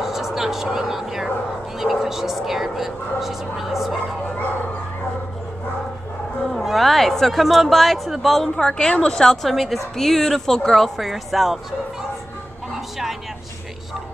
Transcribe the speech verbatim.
She's just not showing on here only because she's scared, but she's a really sweet dog. All right, so come on by to the Baldwin Park Animal Shelter and meet this beautiful girl for yourself. Are you shy now? She's very shy.